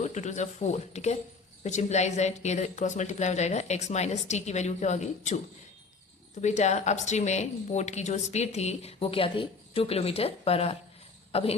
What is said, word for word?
To to ज़ा four, ठीक है, विच इम्प्लाइज दैट ये क्रॉस मल्टीप्लाई हो जाएगा, एक्स माइनस टी की वैल्यू क्या होगी, टू। तो बेटा अपस्ट्रीम में बोट की जो स्पीड थी वो क्या थी, टू किलोमीटर पर आवर। अब